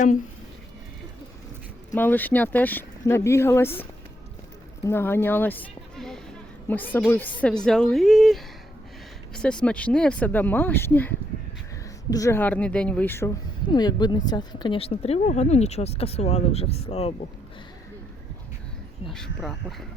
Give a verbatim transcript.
Малишня теж набігалась, наганялась. Ми з собою все взяли, все смачне, все домашнє. Дуже гарний день вийшов. Ну, якби не ця, звісно, тривога, ну нічого, скасували вже, слава Богу, наш прапор.